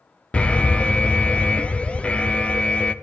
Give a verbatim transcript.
(no speech)